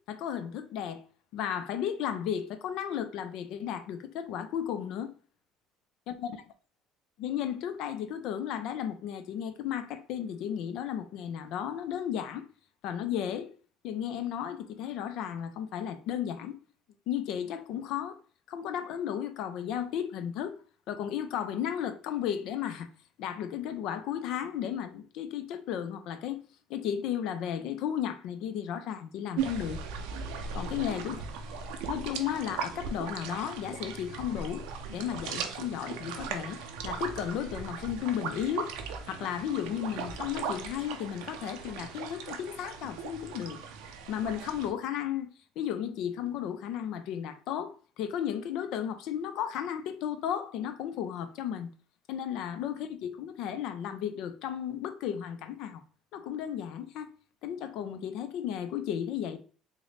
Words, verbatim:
phải có hình thức đẹp và phải biết làm việc, phải có năng lực làm việc để đạt được cái kết quả cuối cùng nữa. Cho nên là chị nhìn trước đây chị cứ tưởng là đấy là một nghề, chị nghe cái marketing thì chị nghĩ đó là một nghề nào đó nó đơn giản và nó dễ. Nhưng nghe em nói thì chị thấy rõ ràng là không phải là đơn giản. Như chị chắc cũng khó, không có đáp ứng đủ yêu cầu về giao tiếp, hình thức, rồi còn yêu cầu về năng lực công việc để mà đạt được cái kết quả cuối tháng, để mà cái cái chất lượng hoặc là cái cái chỉ tiêu là về cái thu nhập này kia thì rõ ràng chị làm không được. Còn cái nghề của nói chung á, là ở cấp độ nào đó, giả sử chị không đủ để mà dạy học sinh giỏi thì chị có thể là tiếp cận đối tượng học sinh trung bình yếu, hoặc là ví dụ như mình không nói chuyện hay thì mình có thể truyền đạt kiến thức cho chính xác cho học sinh cũng được. Mà mình không đủ khả năng, ví dụ như chị không có đủ khả năng mà truyền đạt tốt, thì có những cái đối tượng học sinh nó có khả năng tiếp thu tốt thì nó cũng phù hợp cho mình. Cho nên là đôi khi chị cũng có thể là làm việc được trong bất kỳ hoàn cảnh nào, nó cũng đơn giản ha. Tính cho cùng chị thấy cái nghề của chị thế vậy.